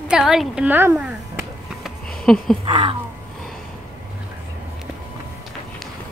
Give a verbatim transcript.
Darling to Mama. Ow.